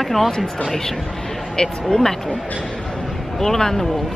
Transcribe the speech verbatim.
Like an art installation. It's all metal, all around the walls.